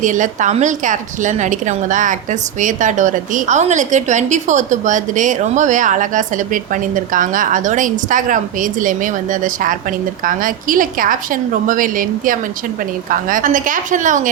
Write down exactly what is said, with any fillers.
இதில் தமிழ் கேரக்டரில் நடிக்கிறவங்க தான் ஆக்டர் ஸ்வேதா டோரதி. அவங்களுக்கு டுவெண்ட்டி ஃபோர்த்து பர்த்டே ரொம்பவே அழகாக செலிப்ரேட் பண்ணியிருந்திருக்காங்க. அதோட இன்ஸ்டாகிராம் பேஜ்லையுமே வந்து அதை ஷேர் பண்ணியிருந்திருக்காங்க. கீழே கேப்ஷன் ரொம்பவே லென்த்தியாக மென்ஷன் பண்ணியிருக்காங்க. அந்த கேப்ஷனில் அவங்க